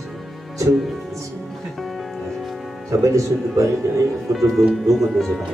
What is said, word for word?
सबैले सुन्नु पर्यो नि है, आफ्नो डुङ्गो भन्नुहोस्